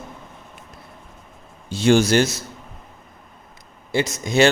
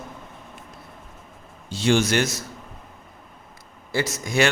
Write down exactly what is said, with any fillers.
uses its hair